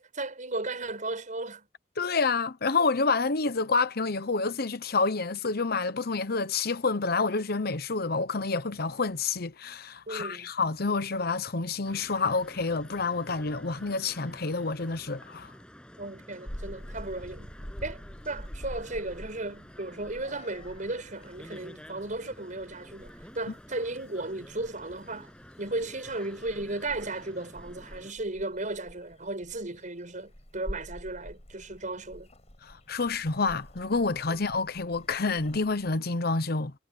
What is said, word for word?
在英国干上装修了。对呀，然后我就把它腻子刮平了以后，我又自己去调颜色，就买了不同颜色的漆混。本来我就是学美术的嘛，我可能也会比较混漆，还嗯，好最后是把它重新刷 OK 了，不然我感觉哇，那个钱赔的我真的是。哦天呐，真的太不容易了。哎，那说到这个，就是比如说，因为在美国没得选，你肯定房子都是没有家具的。那在英国，你租房的话，你会倾向于租一个带家具的房子，还是是一个没有家具的，然后你自己可以就是比如买家具来就是装修的？说实话，如果我条件 OK，我肯定会选择精装修。